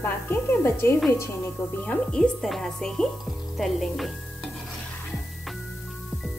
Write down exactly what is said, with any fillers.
बाकी के बचे हुए छेने को भी हम इस तरह से ही तल लेंगे।